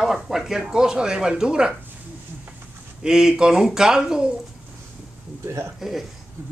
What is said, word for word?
cualquier cosa de verdura y con un caldo. Eh,